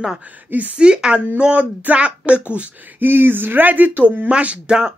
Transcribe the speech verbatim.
Now, you see another Kpekus. He is ready to march down